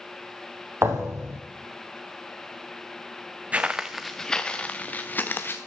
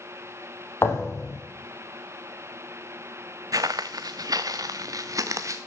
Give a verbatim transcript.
(no speech)